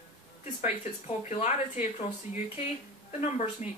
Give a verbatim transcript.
Despite its popularity across the U K, the numbers make